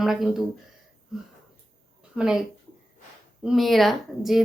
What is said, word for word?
আমরা কিন্তু মানে মেয়েরা যে